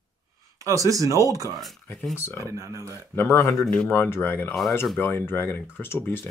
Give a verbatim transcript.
Oh, so this is an old card. I think so. I did not know that. Number one hundred, Numeron Dragon, Odd Eyes Rebellion Dragon, and Crystal Beast